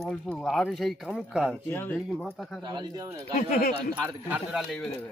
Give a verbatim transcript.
অল্প আর সেই কামুক কাজ দেখি মাথা খারাপ